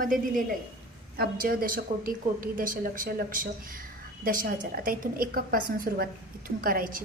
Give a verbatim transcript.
मध्ये दिलेलं आहे अब्ज, दशकोटी, कोटी, दशलक्ष, लक्ष, दश हजार. आता इथून एकक पासून सुरुवात इथून करायची.